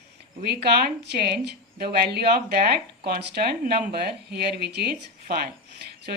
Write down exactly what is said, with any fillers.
We can't change the value of that constant number here, which is five. So